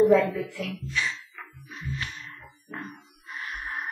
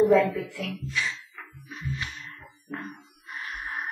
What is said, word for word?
a very big thing.